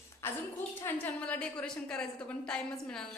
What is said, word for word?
अजून खूप छान छान मला डेकोरेशन करायचं होतं पण टाइमच मिळाला नाही.